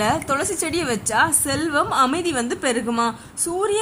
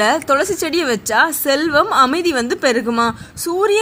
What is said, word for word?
துளசி செடியை வச்சா செல்வம் அமைதி வந்து பெருகுமா. சூரிய